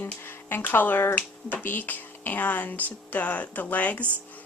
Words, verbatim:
and color the beak and the, the legs.